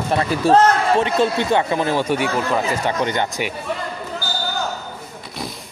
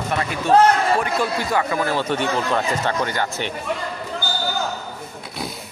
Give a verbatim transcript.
তারা কিন্তু পরিকল্পিত আক্রমণের মধ্য দিয়ে গোল করার চেষ্টা করে যাচ্ছে।